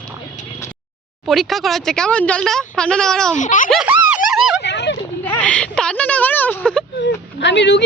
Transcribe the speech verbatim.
পরীক্ষা করাচ্ছে। কেমন জলটা? ঠান্ডা না গরম? ঠান্ডা না গরম? আমি রুগী